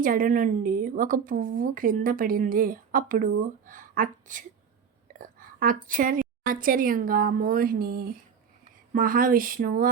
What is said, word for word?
జడ నుండి ఒక పువ్వు క్రింద పడింది. అప్పుడు అక్ష ఆశ్చర్య ఆశ్చర్యంగా మోహిని మహావిష్ణువు